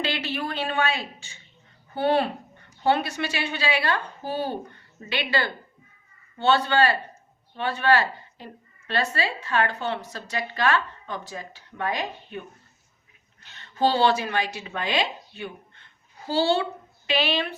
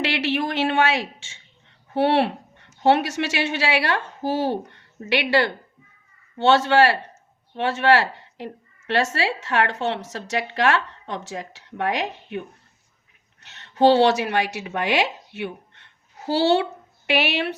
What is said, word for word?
did you invite, whom, home किस में change हो जाएगा, who, did, was were, was were plus third form subject का object by you, who was invited by you, who tames